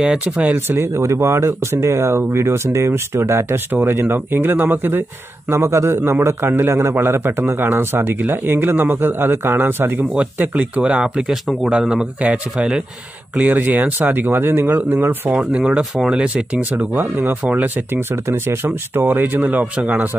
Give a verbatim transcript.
Catch ഫയൽസിൽ ഒരുപാട് വീഡിയോസിന്റെയും data storage ഉണ്ടാവും. എങ്കിലും നമുക്കിത് നമുക്കത് നമ്മുടെ കണ്ണിൽ അങ്ങനെ വളരെ പെട്ടെന്ന് കാണാൻ സാധിക്കില്ല. എങ്കിലും നമുക്ക് അത് കാണാൻ സാധിക്കും. ഒറ്റ ക്ലിക്ക് ഒരു ആപ്ലിക്കേഷനും കൂടാതെ നമുക്ക് ക്യാച്ച് ഫയൽ ക്ലിയർ ചെയ്യാൻ സാധിക്കും. അതിന് നിങ്ങൾ നിങ്ങൾ ഫോൺ നിങ്ങളുടെ ഫോണിലെ സെറ്റിംഗ്സ് എടുക്കുക. നിങ്ങൾ ഫോണിലെ സെറ്റിംഗ്സ് എടുത്തതിന് ശേഷം സ്റ്റോറേജ് എന്നുള്ള ഓപ്ഷൻ കാണാൻ സാധിക്കും.